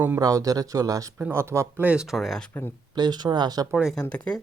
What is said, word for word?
Chrome ব্রাউজারে চলে আসবেন অথবা প্লে স্টোরে আসবেন। প্লে স্টোরে আসার পর এখান থেকে